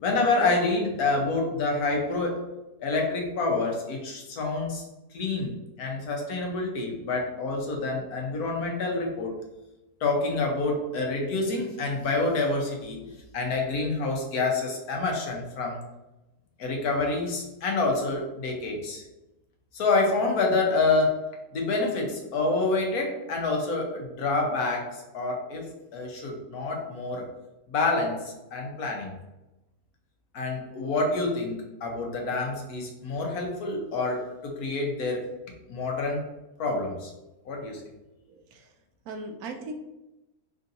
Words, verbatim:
Whenever I read about the hydroelectric powers, it sounds clean and sustainability, but also the environmental report talking about uh, reducing and biodiversity and a greenhouse gases emission from recoveries and also decades. So I found whether uh, the benefits overweighted and also drawbacks or if uh, should not more balance and planning. And what do you think about the dams is more helpful or to create their modern problems? What do you say? Um, I think